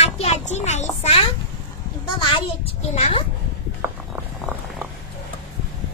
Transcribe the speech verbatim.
ஆக்கியாச்சு நைஸா. இப்ப வாரி வச்சுக்கலாம்.